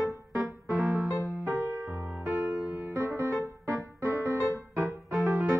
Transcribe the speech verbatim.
(no speech)